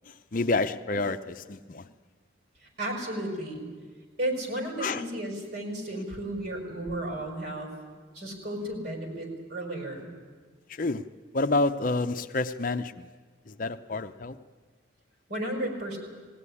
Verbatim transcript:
Maybe I should prioritize sleep more. It's one of the easiest things to improve your overall health. Just go to bed a bit earlier. True. What about um, stress management? Is that a part of health? one hundred percent